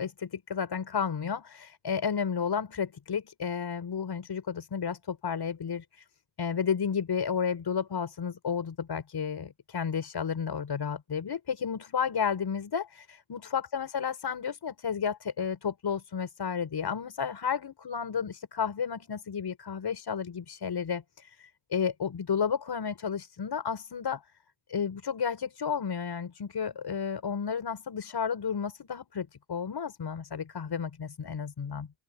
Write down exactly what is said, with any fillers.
estetik zaten kalmıyor. Eee, önemli olan pratiklik. Eee, bu, hani, çocuk odasını biraz toparlayabilir, eee, ve dediğin gibi oraya bir dolap alsanız o odada belki kendi eşyaların da orada rahatlayabilir. Peki mutfağa geldiğimizde, mutfakta mesela sen diyorsun ya tezgâh te eee, toplu olsun vs. diye ama mesela her gün kullandığın, işte, kahve makinesi gibi, kahve eşyaları gibi şeyleri, eee, o bir dolaba koymaya çalıştığında aslında, eee, bu çok gerçekçi olmuyor yani. Çünkü, eee, onların aslında dışarıda durması daha pratik olmaz mı? Mesela bir kahve makinesinin en azından.